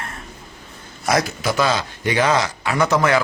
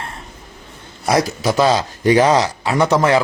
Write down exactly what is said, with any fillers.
ಆಯ್ತು ತಾತ. ಈಗ ಅಣ್ಣ ತಮ್ಮ ಯಾರು